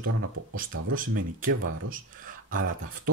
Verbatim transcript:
τώρα να πω, ο σταυρός σημαίνει και βάρος, αλλά ταυτόχρονα